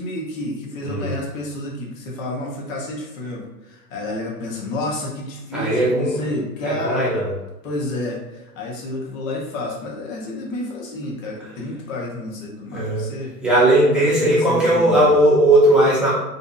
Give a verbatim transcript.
que, que fez eu ganhar as pessoas aqui, porque você fala, não, foi caça de frango. Aí a galera pensa, nossa, que difícil, aí é não sei o que. É, pois é. Aí você eu vou lá e faço. Mas a receita é bem facinha, cara. trinta, quarenta minutos aí do mais. É. Você... E além desse aí, qual que é o, o, o outro ice na